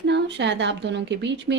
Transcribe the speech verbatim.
ना शायद आप दोनों के बीच में